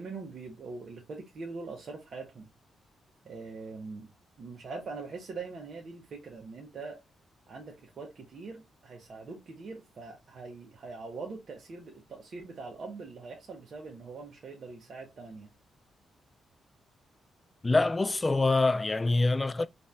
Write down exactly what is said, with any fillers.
منهم بيبقوا الاخوات الكتير دول اثروا في حياتهم. آم، مش عارف، انا بحس دايما هي دي الفكره، ان انت عندك اخوات كتير هيساعدوك كتير، فهيعوضوا التأثير التقصير بتاع الاب اللي هيحصل بسبب ان هو مش هيقدر يساعد تمانية. لا بص، هو يعني انا خدت